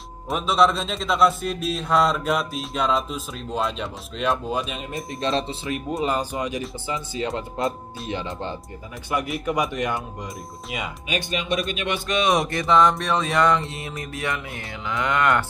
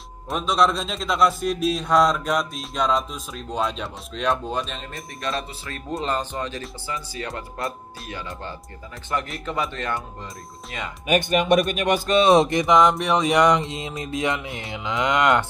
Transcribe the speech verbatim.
Untuk harganya kita kasih di harga tiga ratus ribu aja bosku ya. Buat yang ini tiga ratus ribu langsung aja dipesan, siapa cepat dia dapat. Kita next lagi ke batu yang berikutnya. Next yang berikutnya bosku, kita ambil yang ini dia nih. Nah,